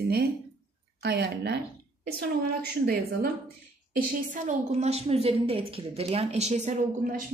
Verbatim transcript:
ayarlar. Ve son olarak şunu da yazalım. Eşeysel olgunlaşma üzerinde etkilidir. Yani eşeysel olgunlaşma